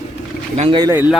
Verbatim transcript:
இலங்கையில் எல்லா